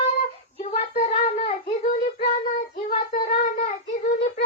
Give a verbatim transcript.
जीवाचं रान झिजवली प्राण जीवाचं रान झिजवली प्राण